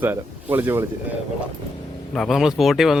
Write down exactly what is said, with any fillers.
സാരം പൊളിച്ച് പൊളിച്ച്. അപ്പോൾ നമ്മൾ സ്പോട്ടിൽ വന്ന്